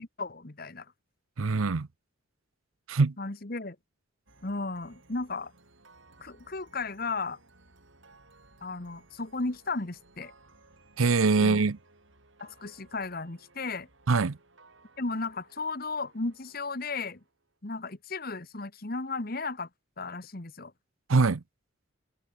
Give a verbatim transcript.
よみたいなうん。感じで、うん、なんか、く空海が、あの、そこに来たんですって。その、へえ、美しい海岸に来て、はい。でもなんかちょうど日照で、なんか一部その奇岩が見えなかったらしいんですよ。はい。